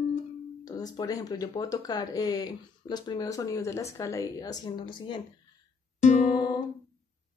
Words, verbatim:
Entonces, por ejemplo, yo puedo tocar eh, los primeros sonidos de la escala y haciendo lo siguiente. Do,